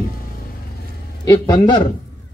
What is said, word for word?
એક પંદર